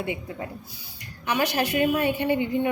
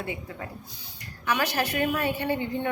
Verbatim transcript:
দেখতে পারি। আমার শাশুড়ি মা এখানে বিভিন্ন